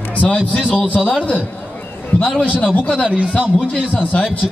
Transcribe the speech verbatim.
sahipsiz olsalardı Pınarbaşı'na bu kadar insan, bunca insan sahip çık